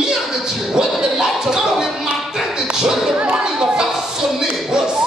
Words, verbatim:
When the light of God, when the morning of God sonné,